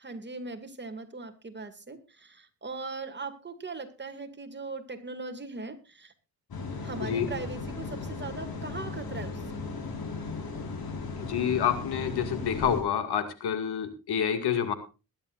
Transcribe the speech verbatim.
हाँ जी, मैं भी सहमत हूँ आपकी बात से। और आपको क्या लगता है कि जो टेक्नोलॉजी है, हमारी जी। प्राइवेसी को सबसे ज़्यादा कहाँ खतरा है उससे? जी, आपने जैसे देखा होगा आजकल एआई का ज़माना